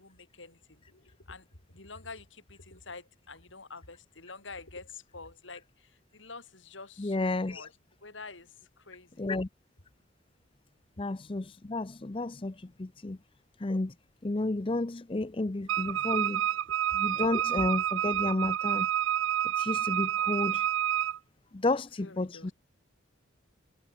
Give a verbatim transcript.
won't make anything. And the longer you keep it inside and you don't harvest, the longer it gets spoiled. Like the loss is just so much. Yes. Weather is crazy. Yeah. That's so that's so that's such a pity. And you know you don't in, in be- before you you don't um, forget the Hamatan. It used to be cold, dusty Very but dust.